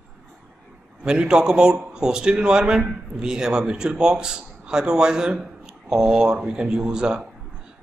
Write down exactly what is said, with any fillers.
When we talk about hosted environment, we have a VirtualBox hypervisor, or we can use a